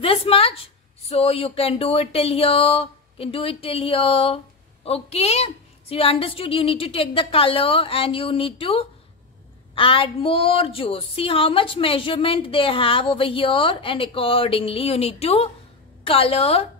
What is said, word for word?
this much. So you can do it till here, can do it till here. Okay. So you understood, you need to take the color and you need to add more juice. See how much measurement they have over here, and accordingly you need to color